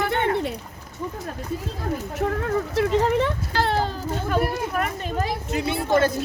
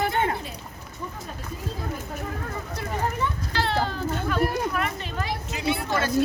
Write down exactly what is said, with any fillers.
ছোটটা রুটি খাবি না?